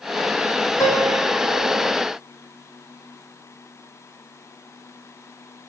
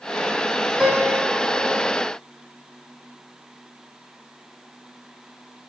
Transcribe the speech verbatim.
(no speech)